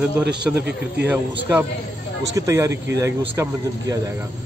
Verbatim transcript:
हरिश्चंद्र की कृति है उसका उसकी तैयारी की जाएगी, उसका मंचन किया जाएगा।